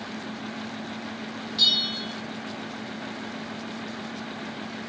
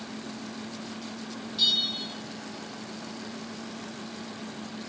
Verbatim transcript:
(no speech)